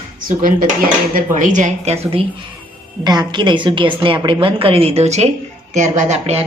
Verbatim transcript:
સુગંધબત્તી આની અંદર ભળી જાય ત્યાં સુધી ઢાંકી દઈશું. ગેસને આપણે બંધ કરી દીધો છે. ત્યારબાદ આપણે